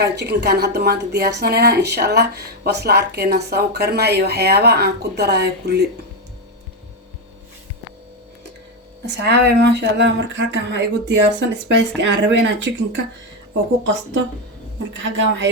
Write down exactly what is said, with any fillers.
chicken kan hadda maanta diyaarsanayna insha Allah wasla arkayna soo karnaayo waxyaabaha aan ku daraayo kulli asxaabay ma sha Allah marka halkan waxa igu diyaarsan spice ka aan rabay inaan chicken ka oo ku qasto marka halkan waxa